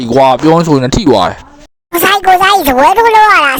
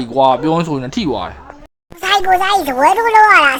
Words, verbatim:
ကွာပြောဆိုရင်ထိသွားတယ်ကိုဆိုင်ကိုဆိုင်ဇွဲတို့လောက်ရတာ